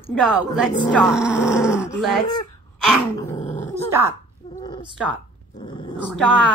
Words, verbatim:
No, let's stop. Let's, ah, stop, stop, stop.